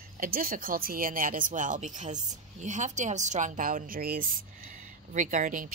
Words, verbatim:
a difficulty in that as well, because you have to have strong boundaries regarding